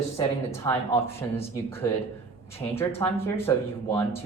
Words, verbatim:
Setting the time options, you could change your time here. So if you want to